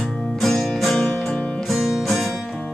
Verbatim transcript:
(no speech)